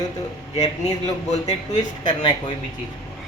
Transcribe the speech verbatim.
तो जैपनीज लोग बोलते हैं ट्विस्ट करना है कोई भी चीज़ को।